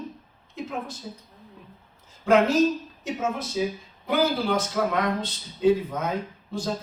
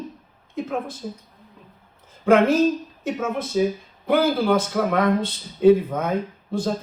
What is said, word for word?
e para você. Para mim e para você. Quando nós clamarmos, Ele vai nos atender.